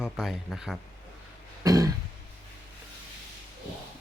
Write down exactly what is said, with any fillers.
เข้าไปนะครับ